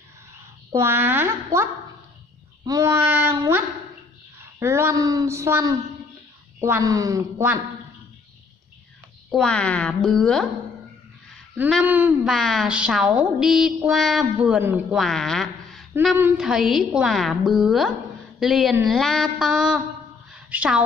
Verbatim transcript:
quá quắt, ngoa ngoắt, loăn xoăn, quằn quặn. Quả bứa. Năm và sáu đi qua vườn quả, năm thấy quả bứa liền la to. Sáu